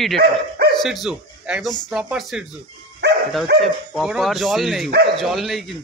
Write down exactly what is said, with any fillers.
Shih Tzu একদম proper Shih Tzu, এটা হচ্ছে প্রপার জল নেই জল নেই কিন্তু